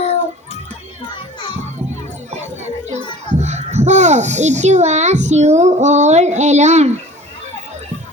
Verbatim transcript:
Oh, it was you all along.